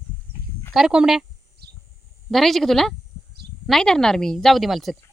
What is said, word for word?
का रे कोंबड्या, धरायची का तुला? नाही धरणार मी, जाऊ दे मला. चल